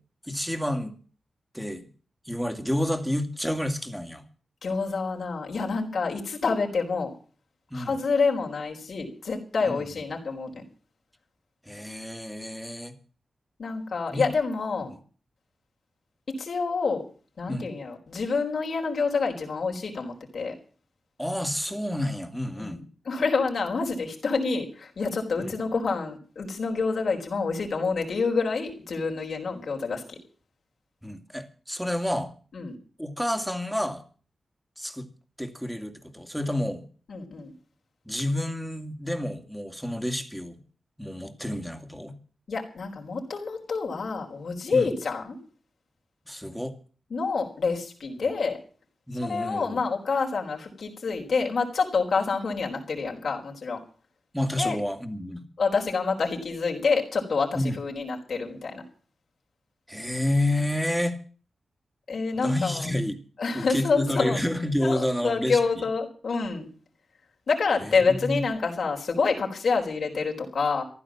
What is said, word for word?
一番って言われて餃子って言っちゃうぐらい好きなんや。餃子はな、いやなんかいつ食べてもうん。外れもないし、絶対美味うん。しいなって思うねん。へえ。なんか、いやでみ、うん。も、一応、なんていうんうん。やろ、自分の家の餃子が一番美味しいと思ってて、ああ、そうなんや。うんううん。ん。これはな、マジで人に、いやちょっとうちのうん。ご飯、うちの餃子が一番美味しいと思うねんっていうぐらい自分の家の餃子が好き。うん。え、それは、うん。お母さんが作ってくれるってこと？それとも、うんうん。自分でももうそのレシピをもう持ってるみたいなこと？いや、なんかもともとはおじいちうん。ゃんすごっ。のレシピで、うんうそれをまあんうん。お母さんが吹き継いで、まあちょっとお母さん風にはなってるやんか、もちろん。まあ多少で、は。うん私がまた引き継いで、ちょっとうん。うん。私風になってるみたいな。へえ。えー、なん代か、々受けそう継がれる そう、餃子のそう、レシピ。餃子、うん。だからって別にへえ。なんかさ、すごい隠し味入れてるとか、